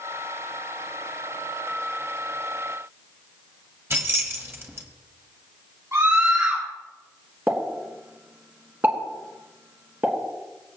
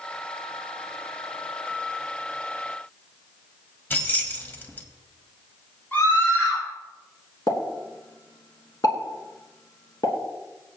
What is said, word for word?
(no speech)